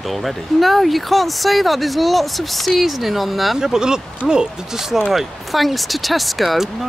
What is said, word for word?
already. No, you can't say that. There's lots of seasoning on them. Yeah, but look, look, they're just like... Thanks to Tesco. No.